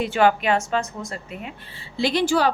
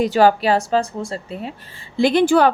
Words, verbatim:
जो आपके आसपास हो सकते हैं, लेकिन जो